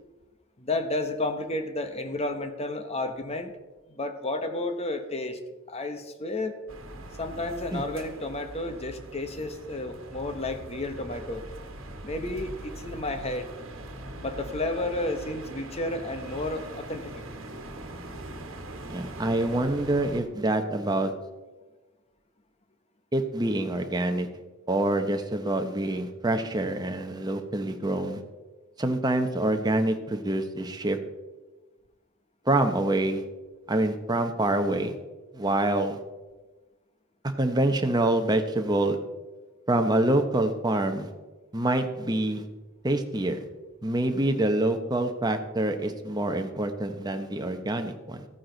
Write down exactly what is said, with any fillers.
That does complicate the environmental argument. But what about uh, taste? I swear, sometimes an organic tomato just tastes uh, more like real tomato. Maybe it's in my head, but the flavor uh, seems richer and more authentic. I wonder if that's about it being organic or just about being fresher and locally grown. Sometimes organic produce is shipped from away, I mean from far away, while a conventional vegetable from a local farm might be tastier. Maybe the local factor is more important than the organic one.